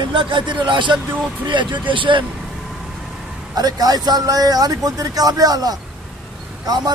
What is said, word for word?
त्यांना काहीतरी राशन देऊ, फ्री एज्युकेशन. अरे काय चाललंय? आणि कोणतरी काबले आला कामा